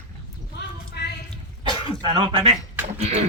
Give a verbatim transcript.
ใส่น้ำมันไปไหม